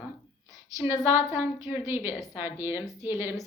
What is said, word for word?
Şimdi zaten Kürdi bir eser diyelim. Sihirlerimiz